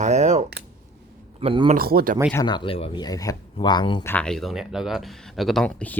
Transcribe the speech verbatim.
มาแล้วมันมันโคตรจะไม่ถนัดเลยว่ะมี iPad วางถ่ายอยู่ตรงเนี้ยแล้วก็แล้วก็ต้องเขียน